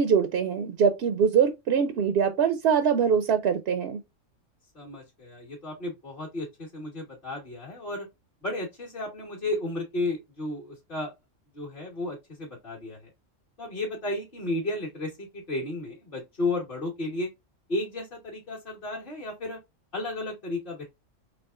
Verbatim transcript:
जुड़ते हैं, जबकि बुजुर्ग प्रिंट मीडिया पर ज्यादा भरोसा करते हैं। समझ गया। ये तो आपने बहुत ही अच्छे से मुझे बता दिया है और बड़े अच्छे से आपने मुझे उम्र के जो उसका जो है वो अच्छे से बता दिया है। तो अब ये बताइए कि मीडिया लिटरेसी की ट्रेनिंग में बच्चों और बड़ों के लिए एक जैसा तरीका असरदार है या फिर अलग-अलग तरीका बेह